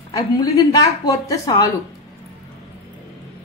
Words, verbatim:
అది ములిగిన దాకా పోతే చాలు.